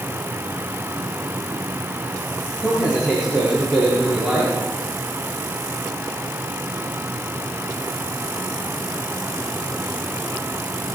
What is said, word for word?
Don't hesitate to go to the bit of movie light.